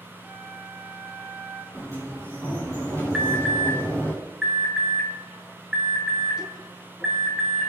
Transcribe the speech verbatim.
(no speech)